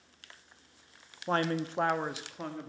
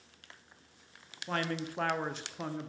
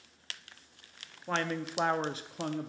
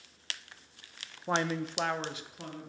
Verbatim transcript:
Flaming flowers clung